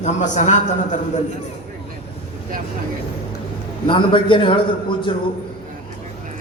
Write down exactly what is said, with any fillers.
ನಮ್ಮ ಸನಾತನ ಧರ್ಮದಲ್ಲಿದೆ. ನನ್ನ ಬಗ್ಗೆನೇ ಹೇಳಿದ್ರು ಪೂಜ್ಯರು,